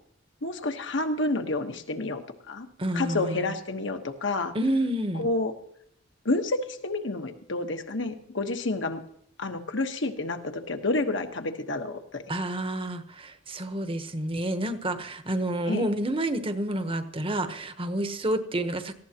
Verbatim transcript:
もう少し半分の量にしてみようとか、う数を減らしん。てみようとうか、ん。こう、分析してみるのもどうですかね。ご自身があの苦しいってなった時はどれぐらい食べてただろうって。ああ、そうですね。なんか、あの、もう目ええ、の前に食べ物があったら、あ、美味しそうっていうのがさ